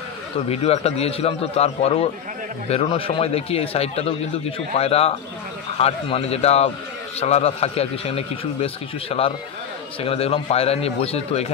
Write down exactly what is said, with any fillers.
তো ভিডিও একটা দিয়েছিলাম, তো তারপরেও বেরোনোর সময় দেখি এই সাইডটাতেও কিন্তু কিছু পায়রা হাট মানে যেটা সেলাররা থাকে আর কি, সেখানে কিছু বেশ কিছু সেলার সেখানে দেখলাম পায়রা নিয়ে বসে। তো এখানে